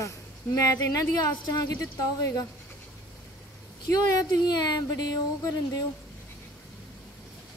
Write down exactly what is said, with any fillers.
मैं तो इन्हां दी आस च हां कि दित्ता होवेगा। की होया तुसीं ऐ बड़े ओह करन दे हो?